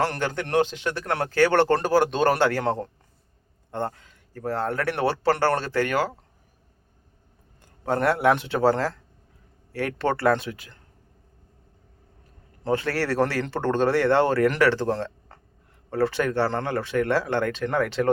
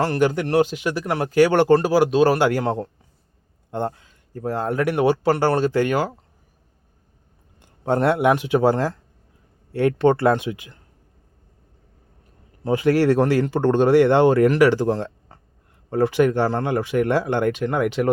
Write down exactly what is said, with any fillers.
அங்கேருந்து இன்னொரு சிஸ்டத்துக்கு நம்ம கேபிளை கொண்டு போகிற தூரம் வந்து அதிகமாகும். அதான் இப்போ ஆல்ரெடி இந்த ஒர்க் பண்ணுறவங்களுக்கு தெரியும். பாருங்கள் லேண்ட் சுவிட்சை பாருங்கள், எயிட் போர்ட் லேண்ட் சுவிட்ச். மோஸ்ட்லி இதுக்கு வந்து இன்புட் கொடுக்குறது ஏதாவது ஒரு எண்டு எடுத்துக்கோங்க. லெஃப்ட் சைடு காரணம்னா லெஃப்ட் சைடில், இல்லை ரைட் சைடுனா ரைட் சைடில்